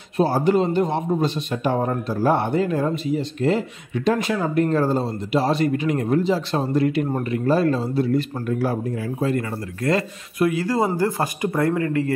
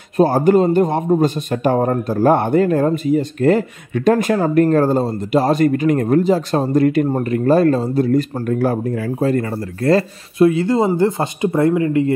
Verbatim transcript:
So அதில் வந்து Faf to pluses set ஆகிறான்னு தெரில. அதே நேரம் சிஎஸ்கே ரிட்டன்ஷன் அப்படிங்கிறதுல வந்துட்டு ஆர்சிபிட்டு நீங்கள் வில் ஜாக்ஸை வந்து ரீட்டைன் பண்ணுறீங்களா இல்லை வந்து ரிலீஸ் பண்ணுறீங்களா அப்படிங்கிற என்கொயரி நடந்திருக்கு. ஸோ இது வந்து ஃபஸ்ட்டு பிரைமரி இண்டிகேஷன்